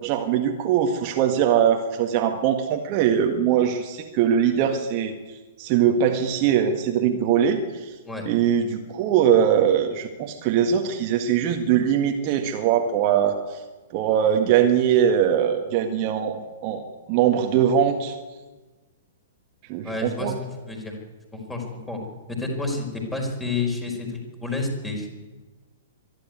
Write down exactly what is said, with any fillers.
Genre, mais du coup, faut choisir, euh, faut choisir un bon tremplin. Et euh, moi, je sais que le leader, c'est, c'est le pâtissier euh, Cédric Grolet. Ouais. Et du coup, euh, je pense que les autres, ils essaient juste de limiter, tu vois, pour, euh, pour euh, gagner, euh, gagner en, en nombre de ventes. Tu, tu Ouais, je penses vois ce que tu pas? veux dire. Je comprends, je comprends. Peut-être moi, c'était pas c'était chez Cédric Grolet, c'était